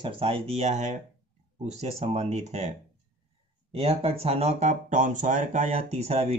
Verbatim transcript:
Exercise दिया है उससे संबंधित है। यह कक्षा नौ का टॉम सॉयर का यह तीसरा वीडियो